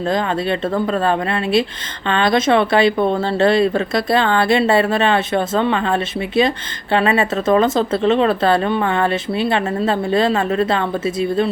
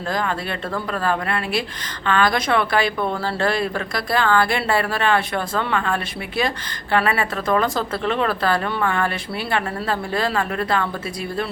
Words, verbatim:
അത് കേട്ടതും പ്രതാപനാണെങ്കിൽ ആകെ ഷോക്കായി പോകുന്നുണ്ട്. ഇവർക്കൊക്കെ ആകെ ഉണ്ടായിരുന്ന ഒരു ആശ്വാസം മഹാലക്ഷ്മിക്ക് കണ്ണൻ എത്രത്തോളം സ്വത്തുക്കൾ കൊടുത്താലും മഹാലക്ഷ്മിയും കണ്ണനും തമ്മിൽ നല്ലൊരു ദാമ്പത്യ ജീവിതം